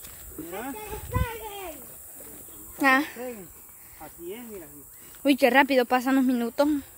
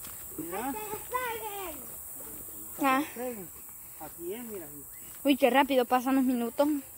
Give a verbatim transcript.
Ah. Uy, qué rápido pasan los minutos.